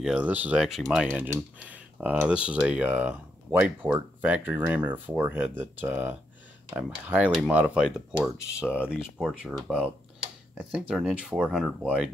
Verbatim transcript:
Yeah, this is actually my engine. Uh, this is a uh, wide port factory ram air four head that uh, I'm highly modified the ports. Uh, these ports are about, I think they're an inch four hundred wide.